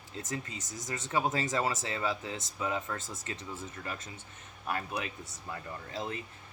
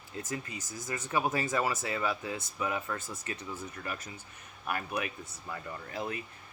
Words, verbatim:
it's in pieces. There's a couple things I want to say about this, but uh, first let's get to those introductions. I'm Blake. This is my daughter, Ellie.